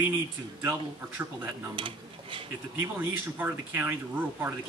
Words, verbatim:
We need to double or triple that number. If the people in the eastern part of the county, the rural part of the